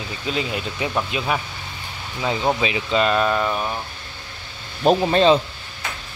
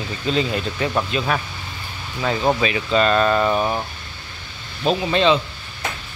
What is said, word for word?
thì cứ liên hệ trực tiếp gặp Dương ha. Hôm nay có về được bốn uh, con máy ơ.